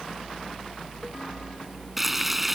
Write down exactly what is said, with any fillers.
(no speech)